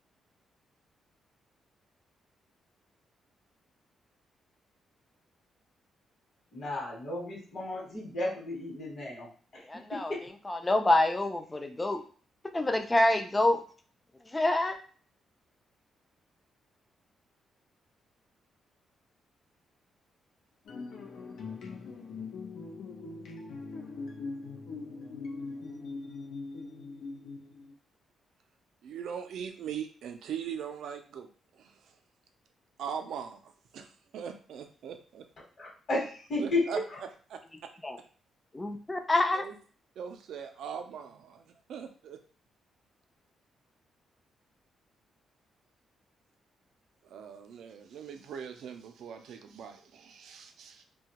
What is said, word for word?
Nah, no response. He definitely eating it now. I know. He didn't call nobody over for the goat. For the carry goat. You don't eat meat and T D don't like goat. Almond. Don't say almond. uh, man, let me pray us in before I take a bite.